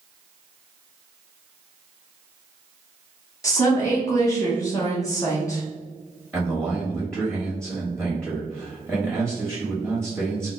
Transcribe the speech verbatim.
Some eight glaciers are in sight. And the lion licked her hands and thanked her, and asked if she would not stay and